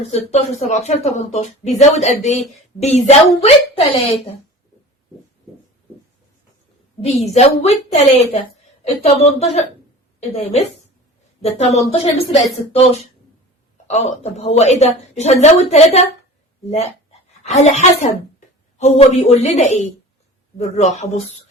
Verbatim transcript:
ستاشر سبعتاشر تمنتاشر بيزود قد ايه؟ بيزود تلاتة، بيزود تلاتة. ال تمنتاشر ايه ده يا مس؟ ده ال تمنتاشر يا مس بقت ستاشر. اه طب هو ايه ده؟ مش هنزود تلاتة؟ لا، على حسب هو بيقول لنا ايه. بالراحة بصوا،